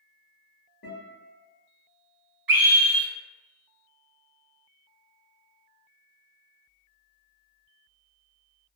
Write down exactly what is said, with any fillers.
(no speech)